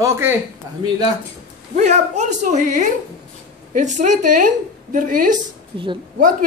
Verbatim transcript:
Okay, Ahmida. We have also here, it's written, there is what we